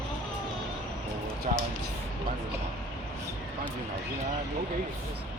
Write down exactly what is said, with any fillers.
我家人搬进来，搬进来现在好几年。